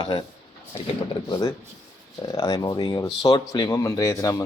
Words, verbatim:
அடிக்கப்பட்டிருக்கிறது. அதே மாதிரி ஒரு ஷார்ட் ஃபிலிமும் இன்றைய தினம்